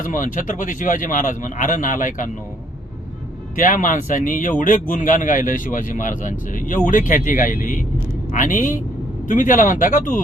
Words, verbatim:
म्हण छत्रपती शिवाजी महाराज म्हण, अरे नालायकांनो, त्या माणसांनी एवढे गुणगान गायलं शिवाजी महाराजांचं, एवढे ख्याती गायली, आणि तुम्ही त्याला म्हणता का तू